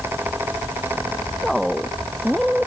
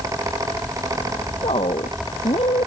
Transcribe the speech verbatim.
Oh, what?